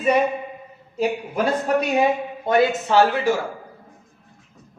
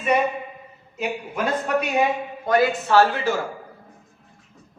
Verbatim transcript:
है, एक वनस्पति है और एक साल्वेडोरम।